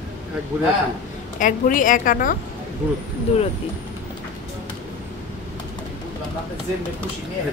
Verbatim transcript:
এক ভরি এক আনা এক ভরি এক আনা দুরতি দুরতি